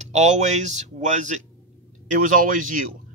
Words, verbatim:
always was, it was always you.